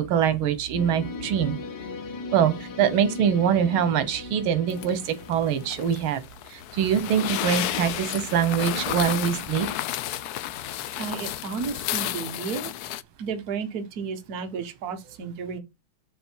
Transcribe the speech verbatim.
local language in my dream. Well, that makes me wonder how much hidden linguistic knowledge we have. Do you think the brain practices language while we sleep? I honestly believe the brain continues language processing during